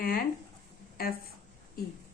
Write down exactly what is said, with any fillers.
and F E.